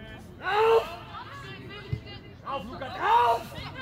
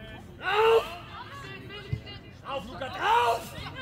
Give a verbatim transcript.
Auf, Luca, drauf!